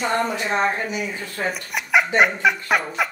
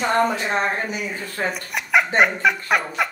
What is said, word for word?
Samenragen neergezet, denk ik zo.